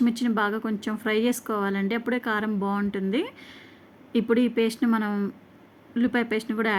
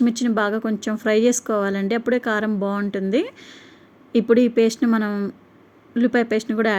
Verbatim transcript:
మిర్చిని బాగా కొంచెం ఫ్రై చేసుకోవాలండి, అప్పుడే కారం బాగుంటుంది. ఇప్పుడు ఈ పేస్ట్ని మనం ఉల్లిపాయ పేస్ట్ని కూడా